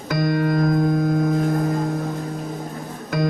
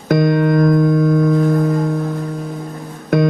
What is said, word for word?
(no speech)